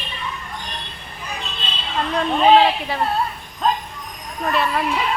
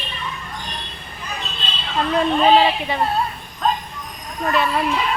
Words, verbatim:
ಅಲ್ಲೊಂದು ಮೂರ್ನಾಲ್ಕು ಇದ್ದಾವೆ ನೋಡಿ. ಅಲ್ಲೊಂದು